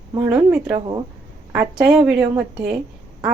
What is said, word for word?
म्हणून मित्रहो, आजच्या या व्हिडिओमध्ये